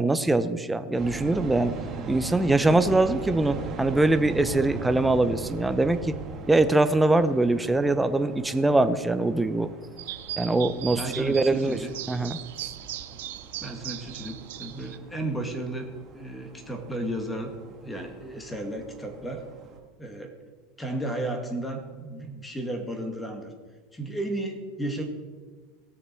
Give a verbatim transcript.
Nasıl yazmış ya? Ya, düşünüyorum da, yani, insanın yaşaması lazım ki bunu, hani, böyle bir eseri kaleme alabilsin ya. Demek ki ya etrafında vardı böyle bir şeyler ya da adamın içinde varmış yani o duygu. Yani o nos Ben şeyi şöyle bir şey verebilmiş. söyleyeyim. Hı hı. Ben sana bir şey söyleyeyim. Böyle en başarılı e, kitaplar yazar, yani eserler, kitaplar e, kendi hayatından bir şeyler barındırandır. Çünkü en iyi yaşam